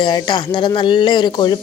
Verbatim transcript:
കേട്ടോ. അന്നേരം നല്ലൊരു കൊഴുപ്പ്